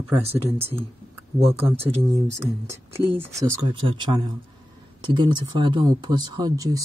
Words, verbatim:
Presidency. Welcome to the news, and please subscribe to our channel to get notified when we post hot juice